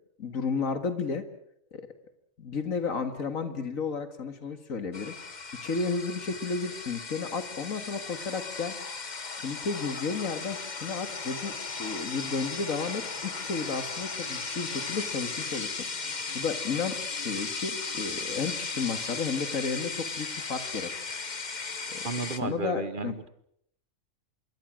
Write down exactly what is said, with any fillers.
durumlarda bile e, bir nevi antrenman dirili olarak sana şunu söyleyebilirim. İçeriye hızlı bir şekilde gir, turnikeyi at, ondan sonra koşarak gel. Turnikeyi gireceğin yerden şunu at, bu bir döngüde devam et. Üç sayıda aslında çok ciddi bir şekilde çalışmış olursun. Bu da inan ki e, hem çıktığın maçlarda hem de kariyerinde çok büyük bir fark yaratır. Anladım Alper Bey. Yani bu